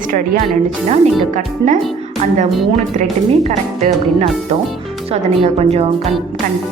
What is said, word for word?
ஸ்டடியாக நின்றுச்சுன்னா நீங்கள் கட்டின அந்த மூணு த்ரெட்டுமே கரெக்டு அப்படின்னு அர்த்தம். ஸோ அதை நீங்கள் கொஞ்சம் கன் கன்